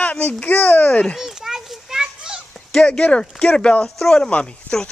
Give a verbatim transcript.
Got me good. Get, get her, get her, Bella. Throw it at mommy. Throw, throw.